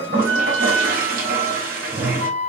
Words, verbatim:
(no speech)